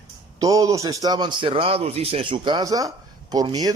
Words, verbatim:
Todos estaban cerrados, dice, en su casa por miedo